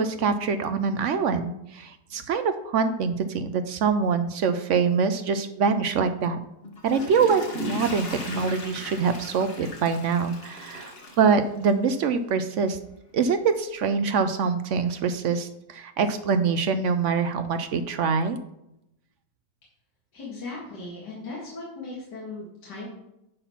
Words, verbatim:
was captured on an island. It's kind of haunting to think that someone so famous just vanished like that. And I feel like modern technology should have solved it by now. But the mystery persists. Isn't it strange how some things resist explanation no matter how much they try?